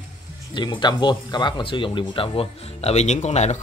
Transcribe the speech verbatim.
điện một trăm vôn, các bác mình sử dụng điện một trăm vôn. Tại vì những con này nó